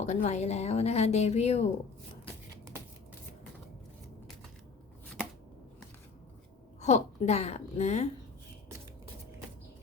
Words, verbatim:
กันไหวแล้วนะคะเดวิลหกดาบนะ